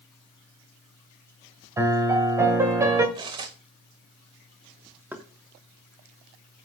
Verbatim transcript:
(no speech)